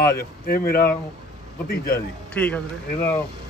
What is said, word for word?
आज ये मेरा भतीजा जी। ठीक है ਵੀਰੇ। ਇਹਦਾ